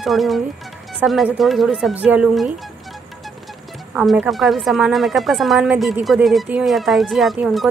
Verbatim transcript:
थोड़ी होंगी, सब में से थोड़ी थोड़ी सब्जियां लूँगी। और मेकअप का भी सामान है, मेकअप का सामान मैं दीदी को दे देती हूँ या ताई जी आती हैं उनको